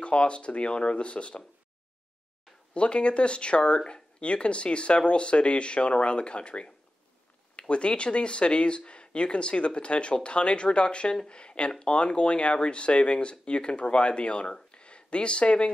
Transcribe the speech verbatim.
cost to the owner of the system. Looking at this chart, you can see several cities shown around the country. With each of these cities, you can see the potential tonnage reduction and ongoing average savings you can provide the owner. These savings